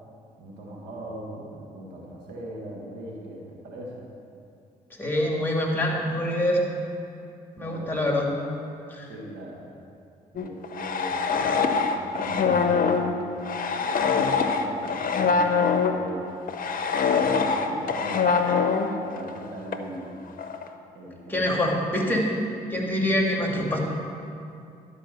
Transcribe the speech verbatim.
un tomahawk, un pato a la cera, de brisket, ¿te parece? Sí, muy buen plan, muy buena idea esa. Me gusta, la verdad. Sí, la, este, papas fritas, papas fritas, y después algún, algún Qué mejor, ¿viste? ¿Quién diría que nuestros pastores